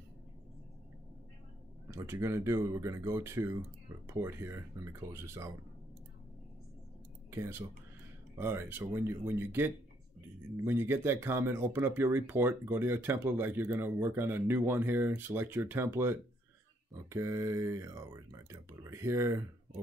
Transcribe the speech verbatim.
What you're going to do, we're going to go to report here. Let me close this out. Cancel. All right. So when you when you get when you get that comment, open up your report. Go to your template, like you're going to work on a new one here. Select your template. Okay. Oh, where's my template? Right here.